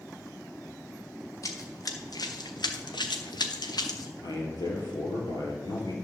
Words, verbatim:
I am therefore by no means